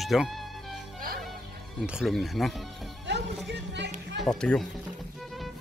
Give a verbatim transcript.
وجده ندخلوا من هنا باتيو.